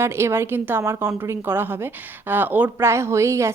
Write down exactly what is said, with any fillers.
আর এবার কিন্তু আমার কন্ট্রোলিং করা হবে। ওর প্রায় হয়েই গেছে।